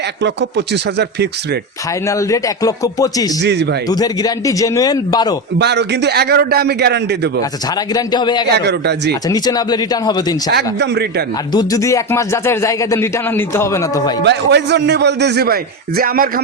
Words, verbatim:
এক লক্ষ পঁচিশ হাজার ফিক্স রেট, ফাইনাল রেট এক লক্ষ পঁচিশ। জি জি ভাই, দুধের গ্যারান্টি জেনুইন বারো বারো কিন্তু এগারোটা আমি গ্যারান্টি দেবো। আচ্ছা, ঝাড়া গ্যারান্টি হবে এগারোটা। জি আচ্ছা, নিচে নামলে রিটার্ন হবে তিনশো একদম রিটার্ন। আর দুধ যদি এক মাস যাচাইয়ের জায়গায় দেন রিটার্ন আর নিতে হবে না তো ভাই। ভাই ওই জন্যই বলতেছি ভাই যে আমার